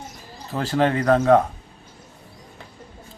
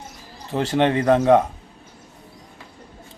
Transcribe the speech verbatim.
తోచిన విధంగా